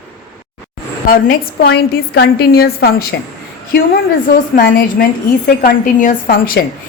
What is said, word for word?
Our next point is continuous function. Human resource management is a continuous function.